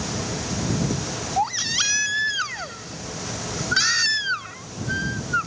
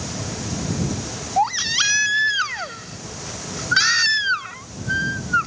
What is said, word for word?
(no speech)